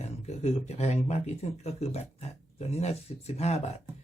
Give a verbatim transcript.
ก็คือจะแพงมากที่สุดก็คือแบบนะตัวนี้น่าจะสิบห้าบาท